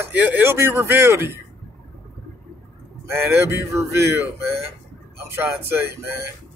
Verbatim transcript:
it, it'll be revealed to you. Man, it'll be revealed, man. I'm trying to tell you, man.